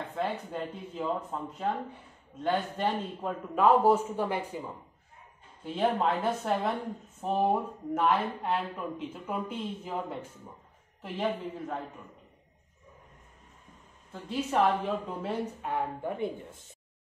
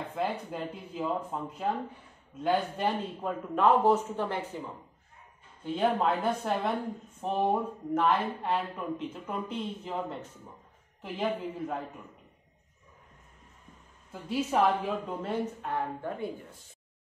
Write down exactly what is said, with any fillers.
f(x), that is your function, less than equal to, now goes to the maximum. So here minus seven, four, nine and twenty. So twenty is your maximum. So here we will write twenty. So these are your domains and the ranges.